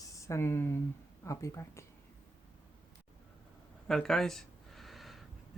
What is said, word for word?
And I'll be back. Well guys,